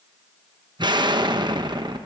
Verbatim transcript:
(no speech)